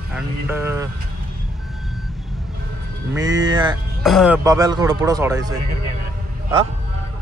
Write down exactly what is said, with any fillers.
And मी बाबाला थोडं पुढं सोडायचं आहे. हा